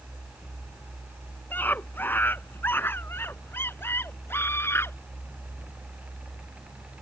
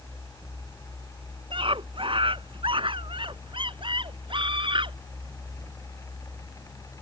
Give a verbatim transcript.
(no speech)